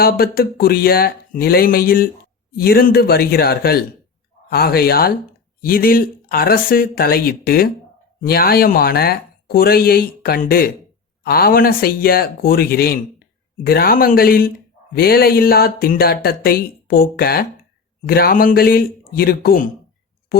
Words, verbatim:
ஆபத்துக்குரிய நிலைமையில் இருந்து வருகிறார்கள். ஆகையால் இதில் அரசு தலையிட்டு நியாயமான குறையை கண்டு ஆவண செய்ய கூறுகிறேன். கிராமங்களில் வேலையில்லா திண்டாட்டத்தை போக்க கிராமங்களில் இருக்கும்